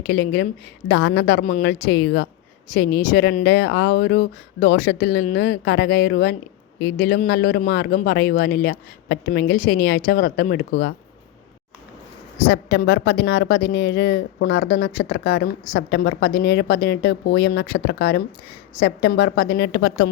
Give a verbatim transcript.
ില്ലെങ്കിലും ദാനധർമ്മങ്ങൾ ചെയ്യുക. ശനീശ്വരൻ്റെ ആ ഒരു ദോഷത്തിൽ നിന്ന് കരകയറുവാൻ ഇതിലും നല്ലൊരു മാർഗം പറയുവാനില്ല. പറ്റുമെങ്കിൽ ശനിയാഴ്ച വ്രതം എടുക്കുക. സെപ്റ്റംബർ പതിനാറ് പതിനേഴ് പുണർദ നക്ഷത്രക്കാരും സെപ്റ്റംബർ പതിനേഴ് പതിനെട്ട് പൂയം നക്ഷത്രക്കാരും സെപ്റ്റംബർ പതിനെട്ട് പത്തൊമ്പത്